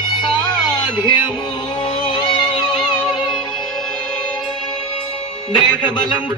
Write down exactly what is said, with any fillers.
సాధ్యము దేహబలం